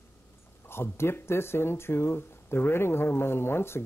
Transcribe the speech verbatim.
I'll dip this into the rooting hormone once again.